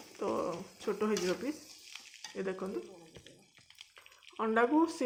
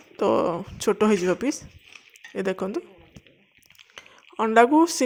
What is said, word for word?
ତ ଛୋଟ ହେଇଯିବ ପିସ୍। ଏ ଦେଖନ୍ତୁ ଅଣ୍ଡାକୁ